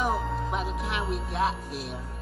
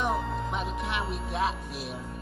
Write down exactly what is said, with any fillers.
By the time we got there,